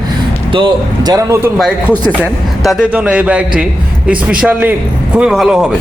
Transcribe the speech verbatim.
তো যারা নতুন বাইক খুঁজতেছেন তাদের জন্য এই বাইকটি স্পেশালি খুবই ভালো হবে।